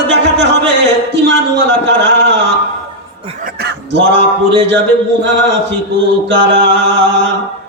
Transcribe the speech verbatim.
দেখাতে হবে ঈমানওয়ালা কারা, ধরা পড়ে যাবে মুনাফিক কারা।